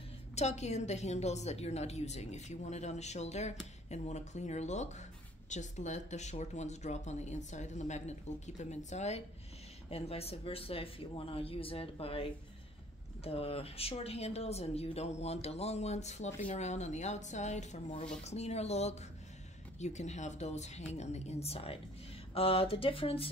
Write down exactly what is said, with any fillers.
tuck in the handles that you're not using. If you want it on a shoulder and want a cleaner look, just let the short ones drop on the inside and the magnet will keep them inside. And vice versa, if you want to use it by the short handles and you don't want the long ones flopping around on the outside for more of a cleaner look, you can have those hang on the inside. Uh, the difference